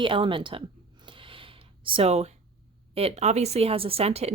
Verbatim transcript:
Elementum. So it obviously has a Santa